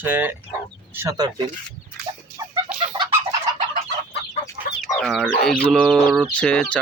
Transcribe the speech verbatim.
হচ্ছে সাত আট দিন। আর এইগুলোর হচ্ছে